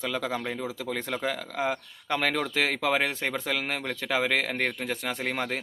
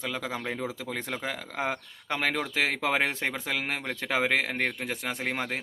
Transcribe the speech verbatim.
സെല്ലിലൊക്കെ complaint കൊടുത്ത് പോലീസിലൊക്കെ complaint കൊടുത്ത് ഇപ്പോൾ അവർ സൈബർ സെല്ലിൽ നിന്ന് വിളിച്ചിട്ട് അവർ എന്ത് ചെയ്തിട്ടും ജസ്ന സലീം അത്